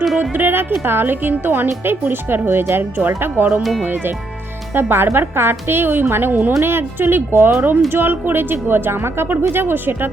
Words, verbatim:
একটু রোদ্রে রাখি তাহলে কিন্তু অনেকটাই পরিষ্কার হয়ে যায়, জলটা গরমও হয়ে যায়। তা বারবার কাটে ওই মানে উনুনে অ্যাকচুয়ালি গরম জল করে যে জামা কাপড় ভেজাবো সেটা